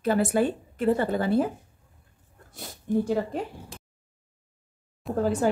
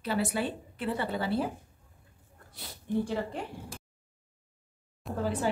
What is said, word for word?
क्या हमें सिलाई किधर तक लगानी है, नीचे रख के ऊपर वाली साइड